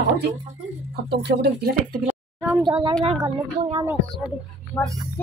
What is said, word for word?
ହଉଛି ଫଟୋ ଉଠିବାକୁ ଦେଖିଲା ଏତେ ପିଲା ଜଲାଇଲା ଗଲେ ପୁଣି ଆମେ ବର୍ଷେ